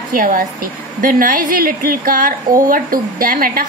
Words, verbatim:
की आवाज थी। The noisy little car overtook them at a